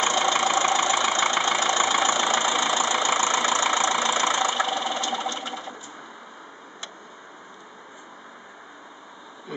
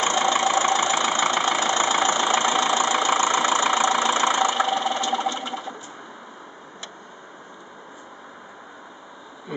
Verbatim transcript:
(no speech)